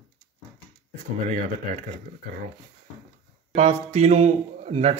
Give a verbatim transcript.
इसको मैंने यहाँ पे टाइट कर कर रहा हूँ। पास तीनों नट